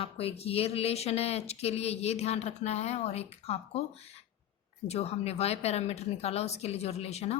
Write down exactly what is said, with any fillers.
आपको एक ये रिलेशन है एच के लिए, ये ध्यान रखना है, और एक आपको जो हमने वाई पैरामीटर निकाला उसके लिए जो रिलेशन है